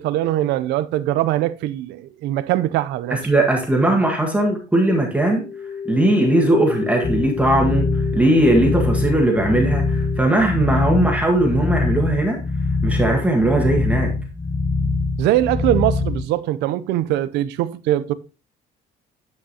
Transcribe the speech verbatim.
طليانو هنا لو انت تجربها هناك في ال- المكان بتاعها اصل بنفسه. اصل مهما حصل كل مكان ليه ليه ذوقه في الاكل، ليه طعمه، ليه ليه تفاصيله اللي بيعملها. فمهما هم حاولوا ان هم يعملوها هنا مش هيعرفوا يعملوها زي هناك. زي الاكل المصري بالظبط، انت ممكن ت- تشوف